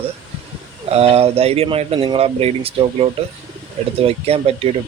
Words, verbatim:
ധൈര്യമായിട്ട് നിങ്ങൾ ആ ബ്രീഡിംഗ് സ്റ്റോക്കിലോട്ട് എടുത്ത് വയ്ക്കാൻ പറ്റിയൊരു